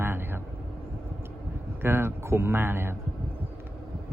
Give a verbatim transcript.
มากเลยครับก็คุ้มมากเลยครับ